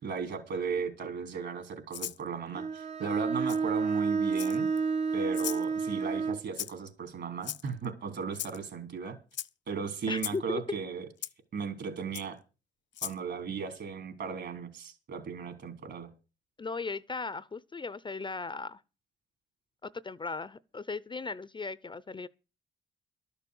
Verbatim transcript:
la hija puede tal vez llegar a hacer cosas por la mamá. La verdad no me acuerdo muy bien, pero sí, la hija sí hace cosas por su mamá, o solo está resentida. Pero sí, me acuerdo que me entretenía cuando la vi hace un par de años, la primera temporada. No, y ahorita justo ya va a salir la otra temporada. O sea, tienen anunciado que va a salir